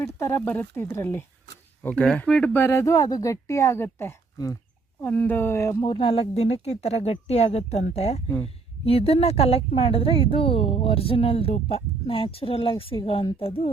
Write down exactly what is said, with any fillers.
Liquid ತರ ಬರುತ್ತೆ ಇದರಲ್ಲಿ. ಲಿಕ್ವಿಡ್ ಬರೋದು ಅದು ಗಟ್ಟಿ ಆಗುತ್ತೆ, ಒಂದು ಮೂರ್ನಾಲ್ಕು ದಿನಕ್ಕೆ ಈ ತರ ಗಟ್ಟಿ ಆಗುತ್ತಂತೆ. ಇದನ್ನ ಕಲೆಕ್ಟ್ ಮಾಡಿದ್ರೆ ಇದು ಒರಿಜಿನಲ್ ಧೂಪ, ನ್ಯಾಚುರಲ್ ಆಗಿ ಸಿಗೋ ಅಂಥದ್ದು.